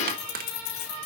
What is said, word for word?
(no speech)